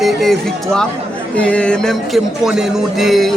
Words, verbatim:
et victoire et même que me connaît nous des